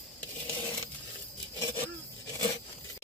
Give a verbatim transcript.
(no speech)